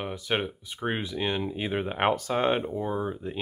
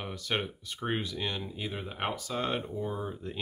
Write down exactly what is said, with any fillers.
uh, set of screws in either the outside or the